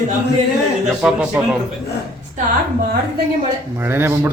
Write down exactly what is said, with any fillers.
ಮಳೆನೇ ಬಂದ್ಬಿಡ್ತು.